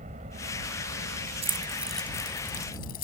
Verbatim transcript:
(no speech)